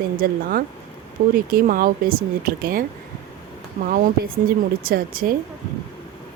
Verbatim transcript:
செஞ்சிடலாம். பூரிக்கு மாவு பிசைஞ்சிட்ருக்கேன். மாவும் பிசைஞ்சு முடிச்சாச்சு.